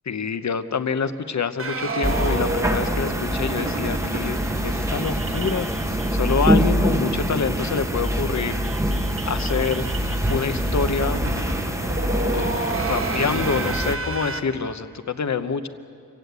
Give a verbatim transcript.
Sí, yo también la escuché hace mucho tiempo y la primera vez que la escuché yo decía, qué, qué tan oscura. Solo a alguien con mucho talento se le puede ocurrir hacer una historia rapeando, no sé cómo decirlo, o sea, toca tener mucha